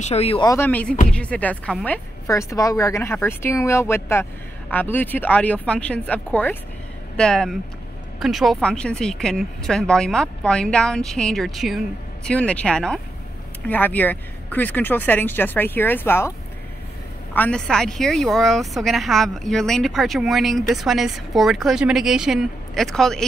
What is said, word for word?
Show you all the amazing features it does come with. First of all, we are going to have our steering wheel with the uh, Bluetooth audio functions, of course. The um, control function, so you can turn volume up, volume down, change or tune tune the channel. You have your cruise control settings just right here as well. On the side here, you are also going to have your lane departure warning. This one is forward collision mitigation. It's called